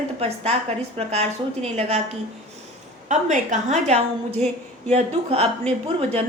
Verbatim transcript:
पछता कर इस प्रकार सोचने लगा कि अब मैं कहाँ जाऊँ, मुझे यह दुख अपने पूर्व जन्म